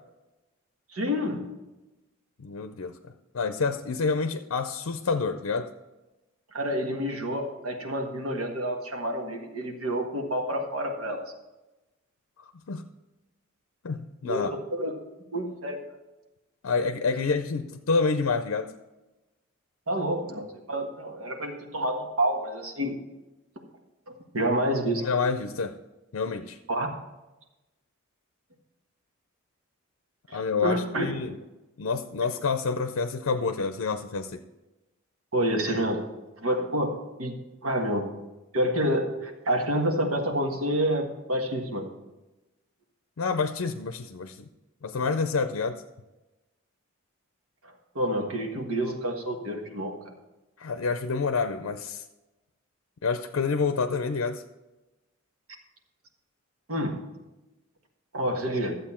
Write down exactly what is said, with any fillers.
Sim. Meu Deus, cara. Ah, isso é, isso é realmente assustador, tá ligado? Cara, ele mijou, aí tinha umas meninas olhando, elas chamaram ele, ele virou com o pau pra fora pra elas. Não. Juro, muito sério, cara. Ah, é, que- é que a gente totalmente demais, tá ligado? Tá louco, não sei, pra- não, era pra ele ter tomado um pau, mas assim, jamais visto. Jamais justo, é. Realmente. Ah, Ah, eu acho que nossa, nossa escalação pra festa fica boa, tá ligado? Vai ser legal essa festa aí. pô, ia ser mesmo. Vai- Pô, e, ah, meu, pior que a chance dessa festa acontecer é baixíssima. Não, baixíssimo, baixíssimo, baixíssimo. Mas tomara que dê certo, tá ligado? Pô, meu, eu queria que o Grilo ficasse solteiro de novo, cara. Ah, eu acho que vai demorar, meu, mas eu acho que quando ele voltar também, tá ligado? Hum, ó, se liga.